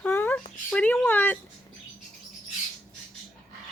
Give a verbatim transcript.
Huh? What do you want?